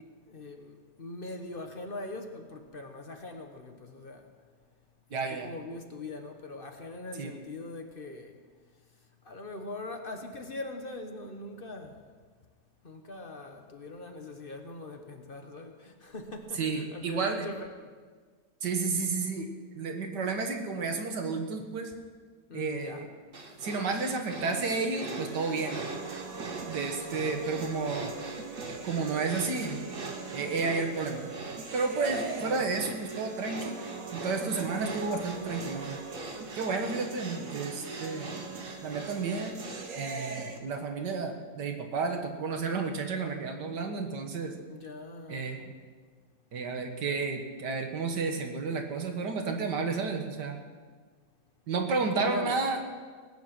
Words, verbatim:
eh, medio ajeno a ellos, pero, pero no es ajeno, porque pues, o sea, ya, ya. como vives tu vida, ¿no? Pero ajeno en el sí. sentido de que a lo mejor así crecieron, ¿sabes? No, nunca... Nunca tuvieron la necesidad como de pensar, ¿sabes? Sí, igual... Sí, sí, sí, sí, sí. Mi problema es que como ya somos adultos, pues... Eh, si nomás les afectase a ellos, pues todo bien. Este, pero como... Como no es así, eh, eh, hay el problema. Pero pues, fuera de eso, pues todo tranquilo. Toda esta semana estuvo bastante tranquilo. Qué bueno, fíjate. Este, la mía también. Eh, la familia de mi papá le tocó conocer a la muchacha con la que ando hablando, entonces ya. Eh, eh, a ver qué, a ver cómo se desenvuelve la cosa. Fueron bastante amables, ¿sabes? O sea, no preguntaron nada